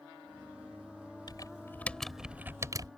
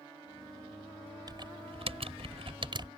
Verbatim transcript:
(no speech)